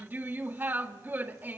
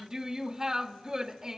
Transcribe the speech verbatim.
Do you have good aim?